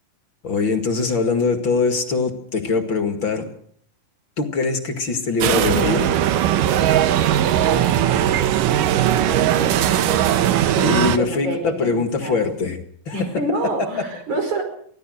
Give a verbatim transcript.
Oye, entonces hablando de todo esto, te quiero preguntar, ¿tú crees que existe libre albedrío? Y me fui con una pregunta fuerte. No, no es